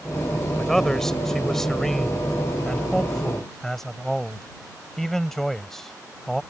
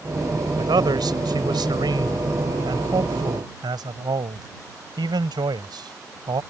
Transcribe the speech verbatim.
With others she was serene and hopeful as of old, even joyous,